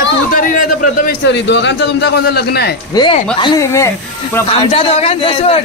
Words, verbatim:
तू तरी नाही तर प्रथमेश तरी दोघांचं तुमचा कोणतं लग्न आहे आमच्या दोघांचं सोड